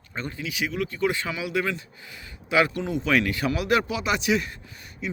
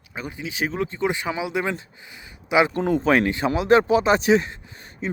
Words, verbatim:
এখন তিনি সেগুলো কি করে সামাল দেবেন তার কোনো উপায় নেই। সামাল দেওয়ার পথ আছে,